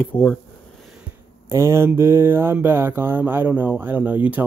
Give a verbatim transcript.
for. And uh, I'm back. I'm, I don't know. I don't know. You tell me.